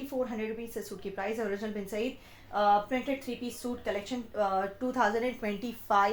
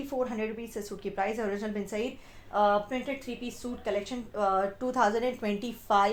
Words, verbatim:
Four hundred rupees से suit की price है। ओरिजिनल बिन Saeed printed three piece suit collection two thousand twenty five